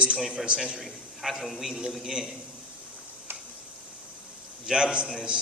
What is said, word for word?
twenty-first century, how can we live again? Joblessness